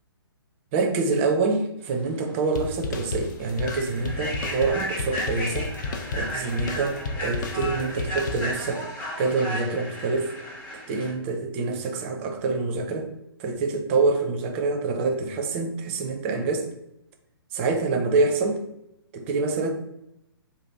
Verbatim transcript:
ركز الاول في ان انت تطور نفسك دراسيا، يعني ركز ان انت تدور على كورسات كويسه، ركز ان انت تبتدي ان انت تحط لنفسك جدول مذاكره مختلف، تبتدي ان انت تدي نفسك ساعات اكتر للمذاكره، فتبتدي تتطور في المذاكره، درجاتك تتحسن، تحس ان انت انجزت. ساعتها لما ده يحصل تبتدي مثلا